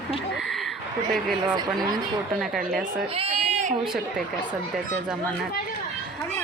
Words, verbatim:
कुठे गेलो आपण फोटो नाही काढले असं होऊ शकते का सध्याच्या जमान्यात?